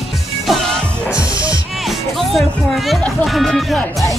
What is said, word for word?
Oh. It's so horrible. I feel like I'm too close.